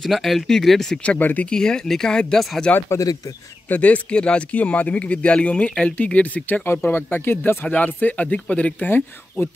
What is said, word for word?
सूचना LT grade शिक्षक भर्ती की है। लिखा है दस हजार पद रिक्त। प्रदेश के राजकीय माध्यमिक विद्यालयों में एलटी ग्रेड शिक्षक और प्रवक्ता के दस हजार से अधिक पद रिक्त हैं।